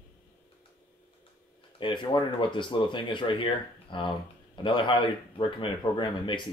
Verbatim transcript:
And if you're wondering what this little thing is right here, um, another highly recommended program that makes it